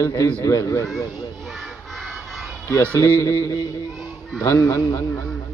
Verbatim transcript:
health is wealth कि असली धन